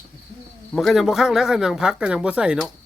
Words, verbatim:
มันก็ยังบ่คักแล้วกันยังพักก็ยังบ่ใส่เนาะ